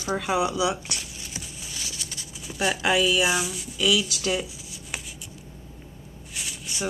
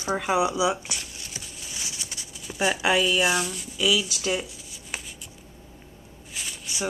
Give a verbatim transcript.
for how it looked, but I um, aged it so